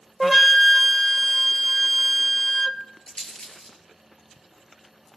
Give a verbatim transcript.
(no speech)